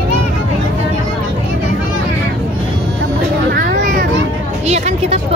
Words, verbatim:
Iya kan kita